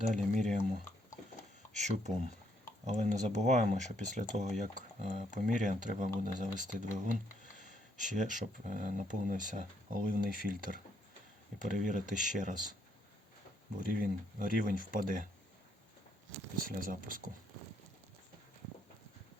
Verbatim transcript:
Далі міряємо щупом. Але не забуваємо, що після того, як поміряємо, треба буде завести двигун, ще щоб наповнився оливний фільтр. І перевірити ще раз, бо рівень, рівень впаде після запуску.